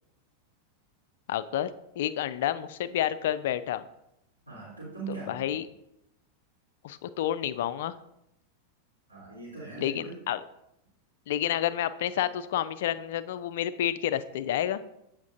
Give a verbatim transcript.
अगर एक अंडा मुझसे प्यार कर बैठा तो भाई उसको तोड़ नहीं पाऊंगा। लेकिन अ- लेकिन अगर मैं अपने साथ उसको हमेशा रखना चाहता हूँ वो मेरे पेट के रास्ते जाएगा।